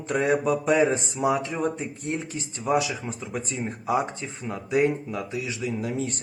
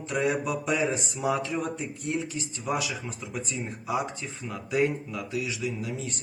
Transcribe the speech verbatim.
Треба пересматрювати кількість ваших мастурбаційних актів на день, на тиждень, на місяць.